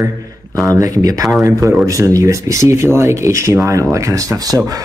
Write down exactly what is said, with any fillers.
Um, that can be a power input or just into the U S B C if you like, H D M I and all that kind of stuff. So